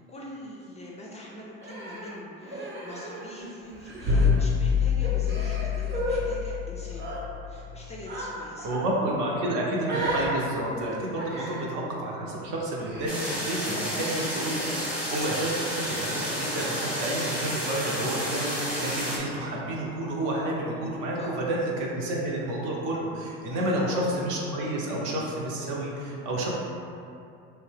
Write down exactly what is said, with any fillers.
كل ما تحمله الكلمة من مصاريف و، و، هي مش محتاجة ميزانية قد ما محتاجة إنسان، محتاجة ناس كويسة. هو برضه ما أكيد أكيد أيوه بالضبط، أكيد برضه الموضوع بيتوقف على حسب الشخص اللي قدامي شخصيته، يعني في ناس تقول لي هو أساسًا شخص بسيط جدًا أيًا كان الطيب اللي هو فيه، لكن أنتم حابين وجوده هو حابب وجوده معاكم، فده اللي كان مسهّل الموضوع كلّه، إنما لو شخص مش كويس أو شخص مش سَوِي أو ش